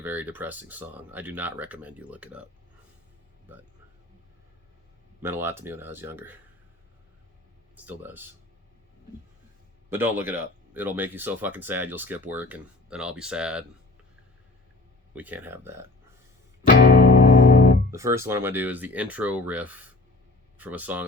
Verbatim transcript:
very depressing song. I do not recommend you look it up, but it meant a lot to me when I was younger. Still does. But don't look it up. It'll make you so fucking sad you'll skip work, and then I'll be sad. We can't have that. The first one I'm going to do is the intro riff from a song